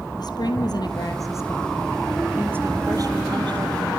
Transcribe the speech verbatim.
The spring was in a grassy spot. Kingsman first retouched over the